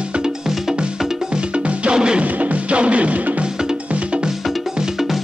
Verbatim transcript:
Jump in, jump in.